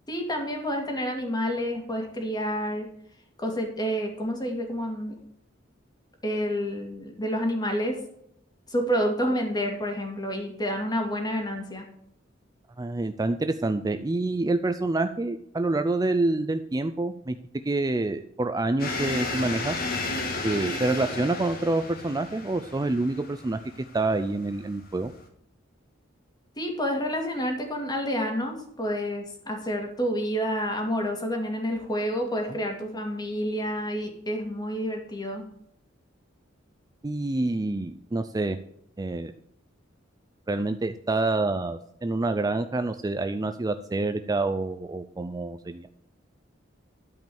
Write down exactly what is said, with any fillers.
Sí, también puedes tener animales, puedes criar, cose- eh, ¿cómo se dice? Como el, de los animales, sus productos vender, por ejemplo, y te dan una buena ganancia. Ay, tan interesante. Y el personaje a lo largo del, del tiempo, me dijiste que por años que, que manejas, eh, ¿se relaciona con otros personajes o sos el único personaje que está ahí en el, en el juego? Sí, puedes relacionarte con aldeanos, puedes hacer tu vida amorosa también en el juego, puedes crear tu familia y es muy divertido. Y no sé, eh, realmente estás en una granja, no sé, hay una ciudad cerca o, o cómo sería.